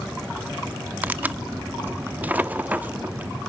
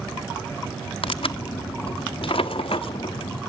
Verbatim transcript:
(no speech)